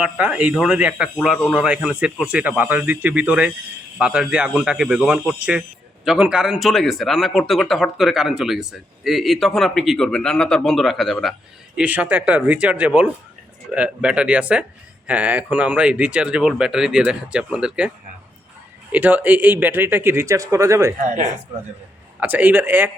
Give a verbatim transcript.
কুলারটা এই ধরনেরই একটা কুলার ওনারা এখানে সেট করছে। এটা বাতাস দিচ্ছে, ভিতরে বাতাস দিয়ে আগুনটাকে বেগবান করছে। যখন কারেন্ট চলে গেছে, রান্না করতে করতে হঠাৎ করে কারেন্ট চলে গেছে, এই তখন আপনি কি করবেন? রান্না তো আর বন্ধ রাখা যাবে না। এর সাথে একটা রিচার্জেবল ব্যাটারি আছে। হ্যাঁ, এখন আমরা এই রিচার্জেবল ব্যাটারি দিয়ে দেখাচ্ছি আপনাদেরকে। এটা এই ব্যাটারিটা কি রিচার্জ করা যাবে? হ্যাঁ, রিচার্জ করা যাবে। আচ্ছা, এইবার এক